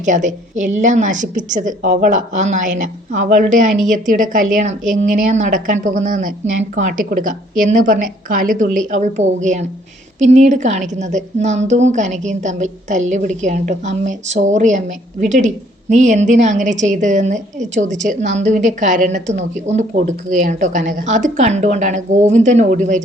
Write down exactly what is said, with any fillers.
ാതെ എല്ലാം നശിപ്പിച്ചത് അവളാ, ആ നായന. അവളുടെ അനിയത്തിയുടെ കല്യാണം എങ്ങനെയാ നടക്കാൻ പോകുന്നതെന്ന് ഞാൻ കാട്ടിക്കൊടുക്കാം എന്ന് പറഞ്ഞ് കാലുതുള്ളി അവൾ പോവുകയാണ്. പിന്നീട് കാണിക്കുന്നത് നന്ദുവും കനകയും തമ്മിൽ തല്ലുപിടിക്കുകയാണ് കേട്ടോ. അമ്മേ, സോറി അമ്മേ, വിടടി, നീ എന്തിനാ അങ്ങനെ ചെയ്തതെന്ന് ചോദിച്ച് നന്ദുവിൻ്റെ കരണത്ത് നോക്കി ഒന്ന് കൊടുക്കുകയാണ് കേട്ടോ കനക. അത് കണ്ടുകൊണ്ടാണ് ഗോവിന്ദൻ ഓടി വരുന്നത്.